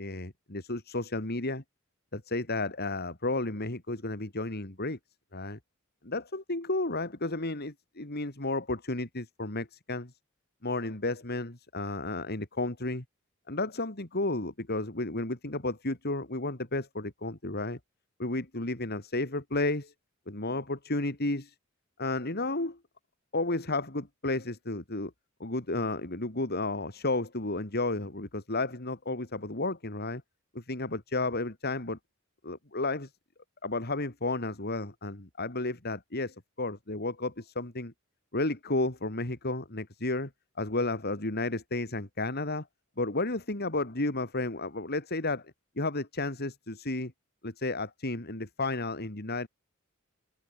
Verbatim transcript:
uh, the so- social media that says that uh, probably Mexico is going to be joining BRICS, right? And that's something cool, right? Because I mean, it's, it means more opportunities for Mexicans, more investments uh, uh, in the country, and that's something cool because we, when we think about future, we want the best for the country, right? We want to live in a safer place with more opportunities, and you know, always have good places to to or good uh do good uh, shows to enjoy because life is not always about working, right? We think about job every time, but l- life is about having fun as well. And I believe that yes, of course, the World Cup is something really cool for Mexico next year, as well as, as United States and Canada. But what do you think about you, my friend? Uh, well, let's say that you have the chances to see, let's say, a team in the final in United.